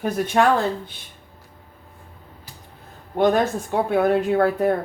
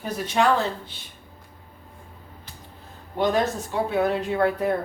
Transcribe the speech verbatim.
Because the challenge... Well, there's the Scorpio energy right there.